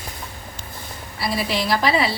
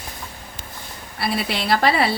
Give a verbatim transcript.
അങ്ങനെ തേങ്ങാപ്പാൽ നല്ല